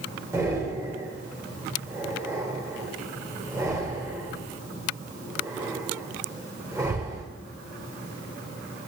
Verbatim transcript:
(no speech)